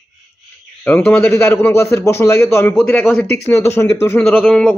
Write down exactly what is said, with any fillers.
এবং তোমাদের যদি আরো কোনো ক্লাসের প্রশ্ন লাগে তো আমি প্রতিটা ক্লাসের টিক্স নিয়ে তো সংক্ষিপ্ত রচনামূলক